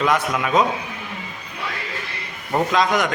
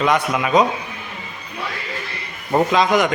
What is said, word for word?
क्लासला ना गो बाबू क्लासला जाते